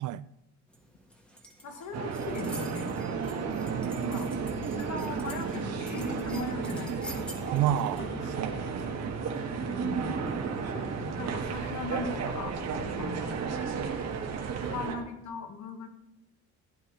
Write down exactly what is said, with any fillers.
はい。あ、それも綺麗ですね。なんか、水が迷う、全く迷ってないですよね。まあ、そう。なんかそれができたら、カーナビと Google